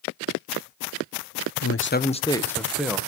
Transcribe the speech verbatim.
Only seven states have failed.